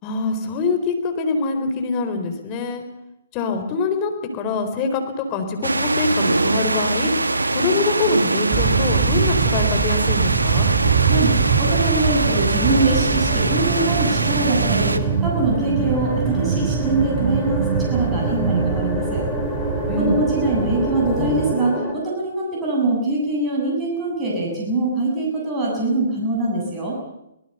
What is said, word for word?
ああ、そういうきっかけで前向きになるんですね。じゃあ大人になってから性格とか自己肯定感が変わる場合、子供の頃の影響とどんな違いが出やすいんですか？はい、大人になると自分で意識して行動になる力だったり、過去の経験を新しい視点で捉え直す力が変化に変わります。へ子供時代の影響は土台ですが、大人になってからも経験や人間関係で自分を変えていくことは十分可能なんですよ。